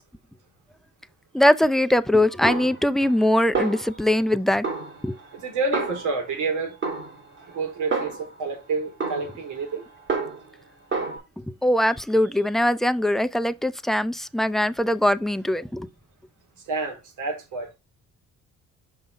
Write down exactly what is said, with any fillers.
That's a great approach. I need to be more disciplined with that. It's a journey for sure. Did you ever go through a phase of collective collecting anything? Oh, absolutely. When I was younger, I collected stamps. My grandfather got me into it. Stamps, that's what.